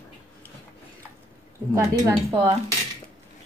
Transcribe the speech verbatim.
You got it once for